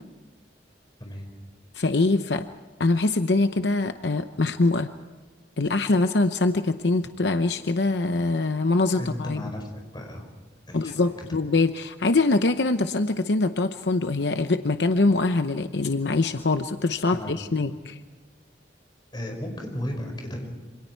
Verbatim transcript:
تمام. فايه فانا بحس الدنيا كده آه، مخنوقه. الاحلى مثلا في سانت كاترين انت بتبقى ماشي كده آه، مناظر انت مع طبيعيه. نفسك بقى. ايوه بالظبط، كده. وكبير. عادي، احنا كده كده انت في سانت كاترين انت بتقعد في فندق، هي غ- مكان غير مؤهل لل- للمعيشه خالص، انت مش هتعرف تعيش اه. هناك. آه، ممكن نويبع كده.